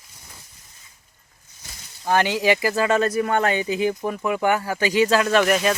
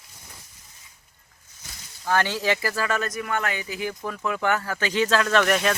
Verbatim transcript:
आणि एका झाडाला जी माल आहे ते हे पण फळ पहा. आता हे झाड जाऊ द्या, ह्या